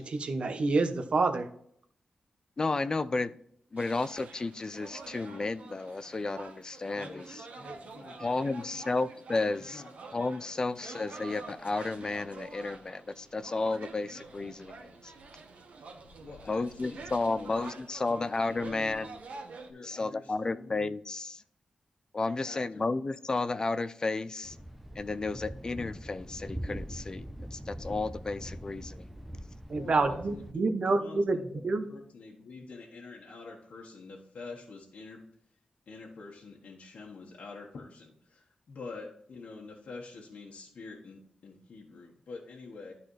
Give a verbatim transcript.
teaching that he is the Father. No, I know, but it, what it also teaches is two men, though. That's what y'all don't understand. Is Paul himself says, Paul himself says that you have an outer man and an inner man. That's that's all the basic reasoning is. Moses saw Moses saw the outer man, saw the outer face. Well, I'm just saying Moses saw the outer face, and then there was an inner face that he couldn't see. That's that's all the basic reasoning. Hey, Val, do you know even you? They believed in an inner and outer person. Nefesh was inner, inner person, and Shem was outer person. But you know, Nefesh just means spirit in, in Hebrew. But anyway.